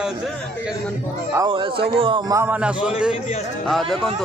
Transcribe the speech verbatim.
ଆଉ ଏସବୁ ମା ମାନେ ଆସୁଛନ୍ତି ଦେଖନ୍ତୁ।